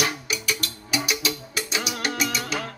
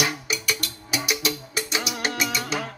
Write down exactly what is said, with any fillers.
(no speech)